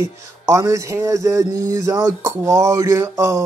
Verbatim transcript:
on his hands and knees and crawling up.